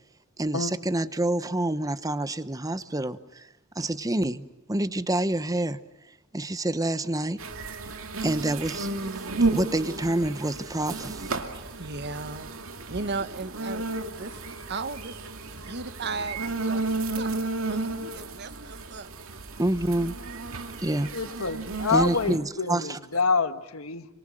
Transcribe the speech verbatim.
And the second I drove home, when I found out she was in the hospital, I said, Jeannie, when did you dye your hair? And she said, last night. And that was what they determined was the problem. Yeah. You know, and uh, this, all this beautified stuff. Mm-hmm. Yeah. Always Idolatry.